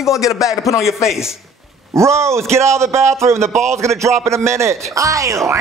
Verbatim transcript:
you gonna get a bag to put on your face? Rose, get out of the bathroom. The ball's gonna drop in a minute. I